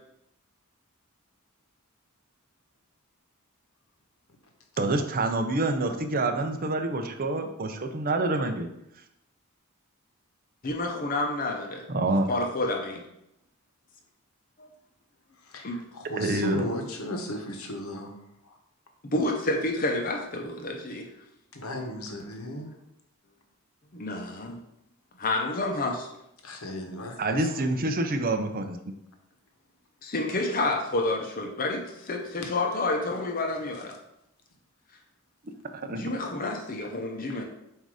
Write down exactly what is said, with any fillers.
داداش تنابی انداختی گردنت ببری باشگاه، باشگاهتون نداره مگه؟ تیم خونم نداره، مال خودم این. خسرو چرا سفید شده؟ بود سفید خیلی وقته بود داشتی. رنگ میزدی؟ نه هنوز هم هست خیلی وقت. علی سیمکش رو چیکار میکنی؟ سیمکش هست خدا رو شد، ولی سه چهار تا آیتم رو میبرم میبرم. جیم خونه است دیگه، هوم جیمه.